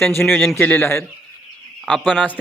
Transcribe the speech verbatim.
त्यांचे नियोजन केलेले आहेत. आपण आज